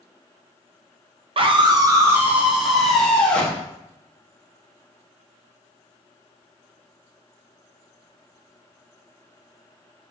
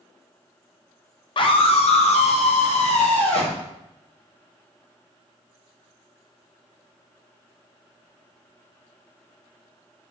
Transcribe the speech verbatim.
(no speech)